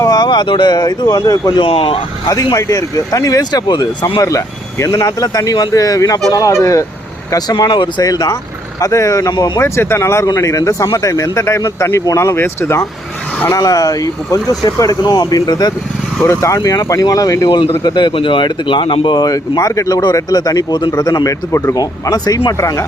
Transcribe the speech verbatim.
அதோட இது வந்து கொஞ்சம் அதிகமாகிட்டே இருக்குது. தண்ணி வேஸ்ட்டாக போகுது சம்மரில். எந்த நேரத்தில் தண்ணி வந்து வீணாக போனாலும் அது கஷ்டமான ஒரு செயல் தான். அது நம்ம முயற்சி எடுத்தால் நல்லாயிருக்கும்னு நினைக்கிறேன். இந்த சம்மர் டைம் எந்த டைமில் தண்ணி போனாலும் வேஸ்ட்டு தான். அதனால் இப்போ கொஞ்சம் ஸ்டெப் எடுக்கணும் அப்படின்றத ஒரு தாழ்மையான பணிவான வேண்டுகோள் இருக்கிறத கொஞ்சம் எடுத்துக்கலாம். நம்ம மார்க்கெட்டில் கூட ஒரு இடத்துல தண்ணி போகுதுன்றதை நம்ம எடுத்து போட்டிருக்கோம், ஆனால் செய்ய மாட்டுறாங்க.